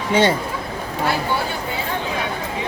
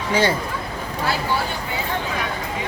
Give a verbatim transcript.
นี่